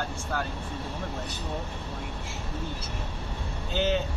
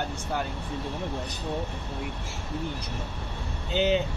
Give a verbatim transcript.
di stare in field come questo e poi di vincere. E